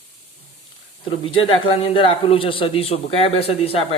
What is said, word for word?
તો બીજા દાખલાની અંદર આપેલું છે સદીશો. કયા બે સદીશ આપ્યા?